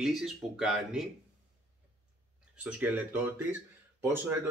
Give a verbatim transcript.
λύσεις που κάνει στο σκελετό της, πόσο έντονο